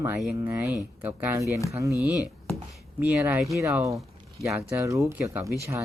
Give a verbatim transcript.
หมายยังไงกับการเรียนครั้งนี้มีอะไรที่เราอยากจะรู้เกี่ยวกับวิชา